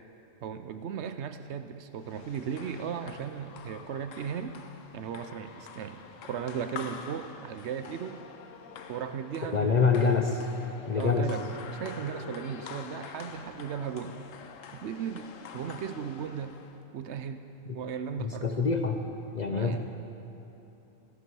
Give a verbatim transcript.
هو الجون ما جاش من لمسه يد، بس هو كان المفروض يتلغي اه عشان هي الكوره جت في ايد هاني. يعني هو مثلا يعني الكوره نازله كده من فوق راحت جايه في ايده وراح مديها ده لعبها الجلس اللي جلس مش فاكر كان جلس ولا مين، بس هو ده حد حد جابها جون وهما كسبوا بالجون ده وتأهلوا وايرلندا بس كفضيحه يعني.